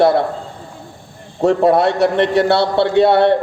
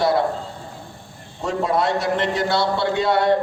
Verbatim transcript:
कोई पढ़ाई करने के नाम पर गया है,